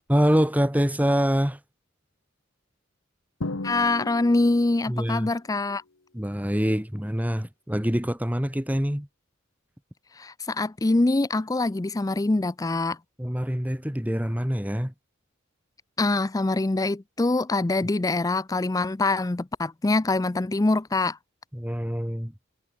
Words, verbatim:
Halo Kak Tessa, Kak Roni, apa ya kabar Kak? baik, gimana? Lagi di kota mana kita ini? Saat ini aku lagi di Samarinda Kak. Samarinda itu di daerah mana ya? Ah, Samarinda itu ada di daerah Kalimantan, tepatnya Kalimantan Timur Kak. Hmm,